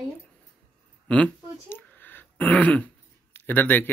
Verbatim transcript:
हम्म इधर देखिए।